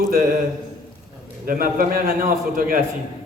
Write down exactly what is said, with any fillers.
De, de ma première année en photographie.